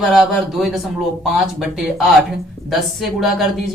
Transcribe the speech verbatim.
बराबर दो दशमलव पांच बटे आठ, दस से गुणा कर दीजिए।